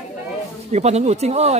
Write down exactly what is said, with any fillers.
Iku pantun ucing oi.